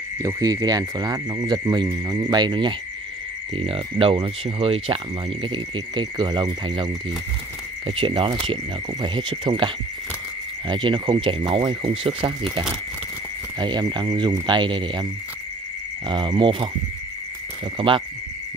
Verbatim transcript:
Nhiều khi cái đèn flash nó cũng giật mình, nó bay nó nhảy thì nó, đầu nó hơi chạm vào những cái, cái, cái, cái cửa lồng, thành lồng thì cái chuyện đó là chuyện cũng phải hết sức thông cảm. Đấy, chứ nó không chảy máu hay không xước xác gì cả. Đấy, em đang dùng tay đây để em uh, mô phỏng cho các bác